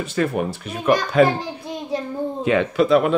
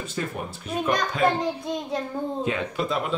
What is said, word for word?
stiff ones because you've got pen. We're not going to do the move. Yeah, put that one